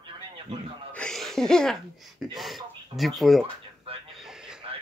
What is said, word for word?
Не понял.